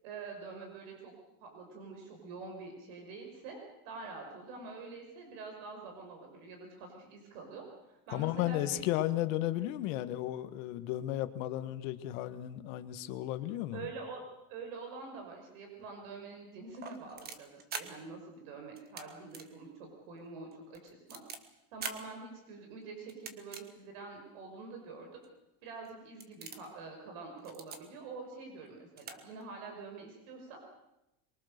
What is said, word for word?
eee, dövme böyle çok patlatılmış, çok yoğun bir şey değilse daha rahat oluyor ama öyleyse biraz daha zaman alabiliyor ya da hafif iz kalıyor. Ben Tamamen mesela eski bir haline dönebiliyor mu yani? O e, dövme yapmadan önceki halinin aynısı olabiliyor mu? öyle o öyle olan da var. İşte yapılan dövmenin cinsine bağlı tabii ki. Hani nasıl bir dövme tarzında yapılmış, çok koyu mu, çok açık mı? Tamamen hiç gözükmeyecek şekilde böyle çizilen olduğunu da gördüm. Birazcık iz gibi ka- e, kalan da olabiliyor. O şey diyorum mesela, yine hala dövme istiyorsa